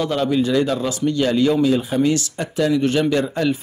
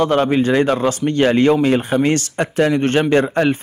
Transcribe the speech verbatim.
صدر بالجريدة الرسمية ليومه الخميس الثاني دجنبر ألف